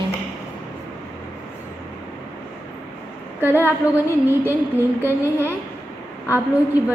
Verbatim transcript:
Colour आप लोगों ने नीट एंड क्लीन करने हैं। आप लोगों की